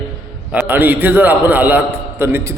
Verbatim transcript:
आणि इथे जर आपण आलात तर निश्चित